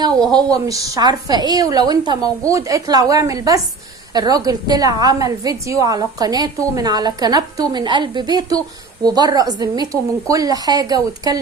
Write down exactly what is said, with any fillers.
وهو مش عارفه ايه، ولو انت موجود اطلع واعمل. بس الراجل طلع عمل فيديو على قناته من على كنبته من قلب بيته وبرأ ذمته من كل حاجه واتكلم